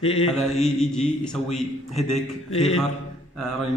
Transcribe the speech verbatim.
هذا يجي يسوي هيديك فيفر راني